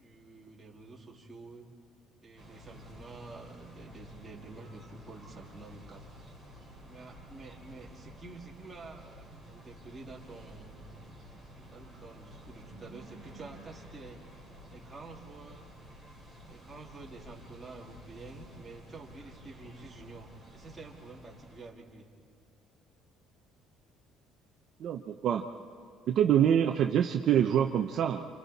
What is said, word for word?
euh, les réseaux sociaux et des championnats, des, des, des, des matchs de football du championnat local. Mais, mais, mais ce qui, ce qui m'a interpellé dans ton, dans ton discours de tout à l'heure, c'est que tu as, as cité les, les grands joueurs, les grands joueurs des championnats européens, mais tu as oublié de citer Vinicius Junior. Est-ce que c'est un problème particulier avec lui? Non, pourquoi? Je t'ai donné, en fait, j'ai cité les joueurs comme ça.